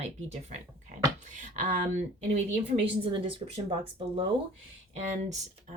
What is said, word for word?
might be different, okay? Um, anyway, the information's in the description box below, and uh,